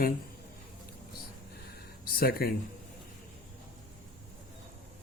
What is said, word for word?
Second.